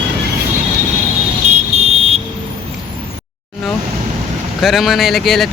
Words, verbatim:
खरं म्हणायला गेलं